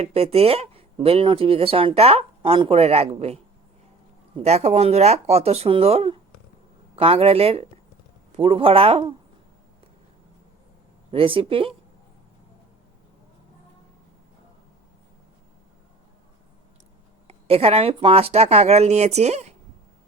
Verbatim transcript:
পেতে বেল নোটিফিকেশনটা অন করে রাখবে। দেখো বন্ধুরা কত সুন্দর কাঁকড়ালের পুর ভরা রেসিপি। এখানে আমি পাঁচটা কাঁকড়াল নিয়েছি।